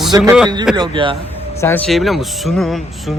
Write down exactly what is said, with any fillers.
Sunu. Kaçıncı vlog ya? Sen şey biliyor musun? Sunum, sunum.